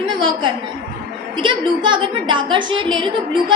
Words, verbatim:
में वर्क करना है, ठीक है। ब्लू का अगर मैं डार्कर शेड ले रही हूँ तो ब्लू का